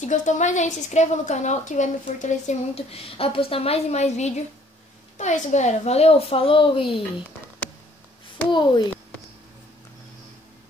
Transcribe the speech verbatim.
Se gostou mais aí, se inscreva no canal, que vai me fortalecer muito a postar mais e mais vídeos. Então é isso, galera. Valeu, falou e fui!